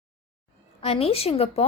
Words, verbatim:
Ani Singapore